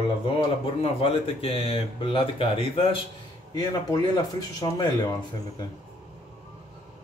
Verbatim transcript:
Εδώ, αλλά μπορεί να βάλετε και λάδι καρύδας ή ένα πολύ ελαφρύ σουσαμέλαιο αν θέλετε.